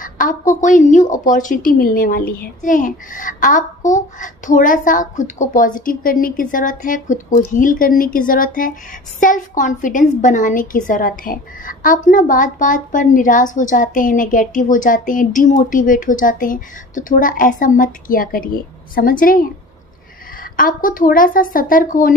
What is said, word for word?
आपको कोई new opportunity मिलने वाली है। आपको थोड़ा सा खुद को पॉजिटिव करने की ज़रूरत है, खुद को हील करने की ज़रूरत है, सेल्फ कॉन्फिडेंस बनाने की ज़रूरत है। आप ना बात बात पर निराश हो जाते हैं, नेगेटिव हो जाते हैं, डिमोटिवेट हो जाते हैं, तो थोड़ा ऐसा मत किया करिए, समझ रहे हैं। आपको थोड़ा सा सतर्क होने